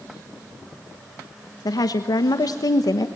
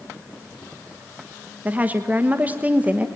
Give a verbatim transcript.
that has your grandmother's things in it,